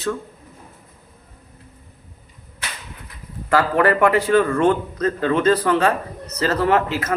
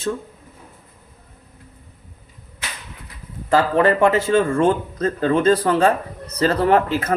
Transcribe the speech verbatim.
তারপরের পার্টে ছিল রোদ রোদের সংজ্ঞা, সেটা তোমার এখান